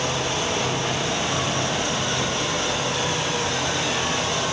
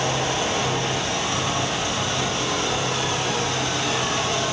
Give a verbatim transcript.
(no speech)